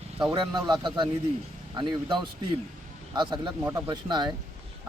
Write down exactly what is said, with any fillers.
चौऱ्याण्णव लाखाचा निधी आणि विदाऊट स्टील हा सगळ्यात मोठा प्रश्न आहे।